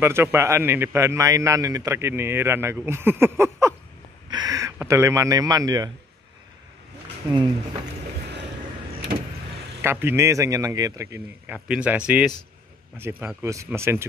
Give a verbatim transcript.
Percobaan ini bahan mainan ini truk ini, heran aku. Ada leman-leman ya. Hmm. Kabinnya saya nyeneng ke truk ini. Kabin sasis masih bagus, mesin juga